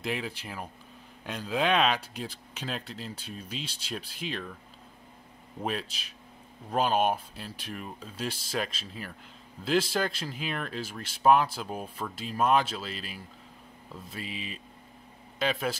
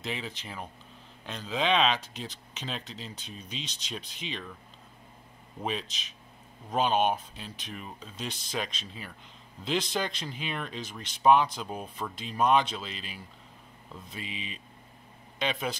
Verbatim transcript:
data channel, and that gets connected into these chips here, which run off into this section here. This section here is responsible for demodulating the F S